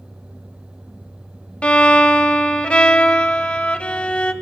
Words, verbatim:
(no speech)